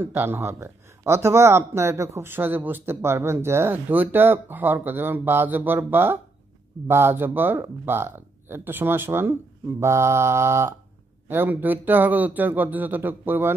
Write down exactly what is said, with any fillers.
টান হবে। অথবা আপনারা এটা খুব সহজে বুঝতে পারবেন যে দুইটা হরকত, যেমন বা জবর বা, বা জবর বা, একটা সমান সমান বা, এরকম দুইটা হরকত উচ্চারণ করতে যতটুকু পরিমাণ